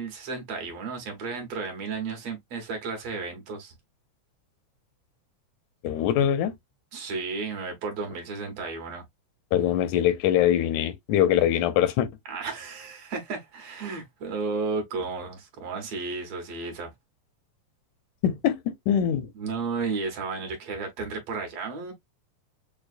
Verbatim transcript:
El sesenta y uno, siempre dentro de mil años en esta clase de eventos. ¿Seguro ya? Sí, me voy por dos mil sesenta y uno. Pues déjame decirle que le adiviné. Digo que le adivinó, perdón. Ah. Oh, ¿cómo, cómo así, Sosito? No, y esa vaina, yo qué edad tendré por allá.